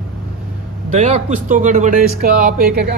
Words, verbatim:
दया कुछ तो गड़बड़ है इसका, आप एक